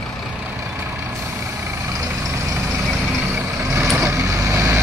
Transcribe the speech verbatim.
(no speech)